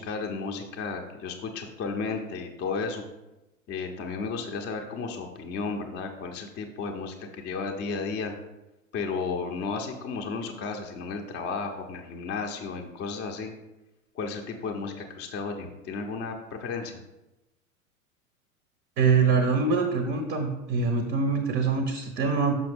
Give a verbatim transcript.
en música que yo escucho actualmente y todo eso. Eh, también me gustaría saber como su opinión, ¿verdad? ¿Cuál es el tipo de música que lleva día a día? Pero no así como solo en su casa, sino en el trabajo, en el gimnasio, en cosas así. ¿Cuál es el tipo de música que usted oye? ¿Tiene alguna preferencia? Eh, la verdad, muy buena pregunta. Eh, a mí también me interesa mucho este tema.